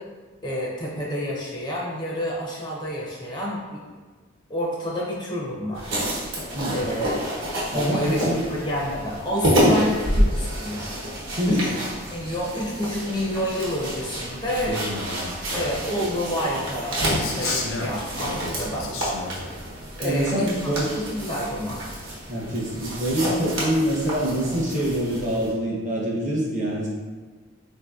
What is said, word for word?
Eee, tepede yaşayan, yarı aşağıda yaşayan, bir ortada bir tür bunlar. Eee, Ama öyle gibi gelmeden. Avustralya milyon, üç buçuk milyon yıl öncesinde e, olduğu var Böyle bir toplum mesela nasıl şey böyle dağıldığını iddia edebiliriz ki yani?